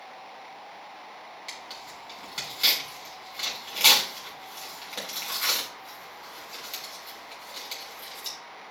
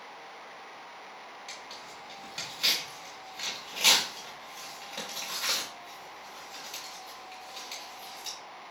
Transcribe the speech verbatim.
(no speech)